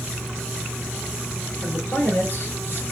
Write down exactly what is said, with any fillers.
For the planets,